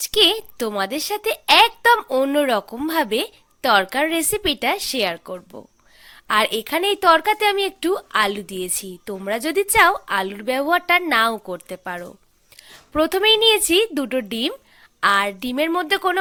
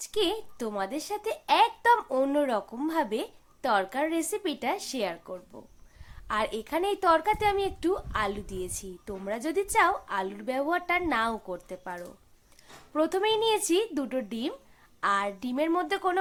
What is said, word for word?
আজকে তোমাদের সাথে একদম অন্যরকম ভাবে তরকার রেসিপিটা শেয়ার করব। আর এখানে এই তরকাতে আমি একটু আলু দিয়েছি, তোমরা যদি চাও আলুর ব্যবহারটা নাও করতে পারো। প্রথমেই নিয়েছি দুটো ডিম, আর ডিমের মধ্যে কোনো